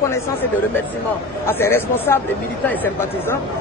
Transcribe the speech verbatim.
Connaissance et de remerciements à ses responsables, militants et sympathisants.